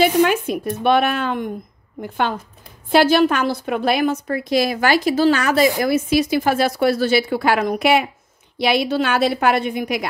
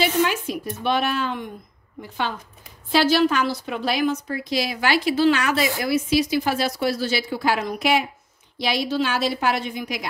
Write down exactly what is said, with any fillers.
jeito mais simples, bora, como é que fala? Se adiantar nos problemas, porque vai que do nada eu insisto em fazer as coisas do jeito que o cara não quer, e aí do nada ele para de vir pegar.